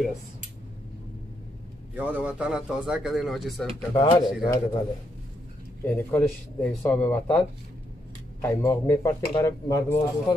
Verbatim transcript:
یاد وطن تازه کردین حاجی صاحب کردن. بله بله بله. یعنی کلش در حساب وطن قیماق میپرتیم برای مردم.